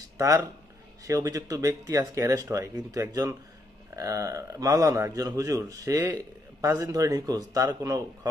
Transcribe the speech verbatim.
তার সে অভিযুক্ত ব্যক্তি আজকে অ্যারেস্ট হয়, কিন্তু একজন মাওলানা, একজন হুজুর, সে পাঁচ দিন ধরে নিখোঁজ, তার কোনো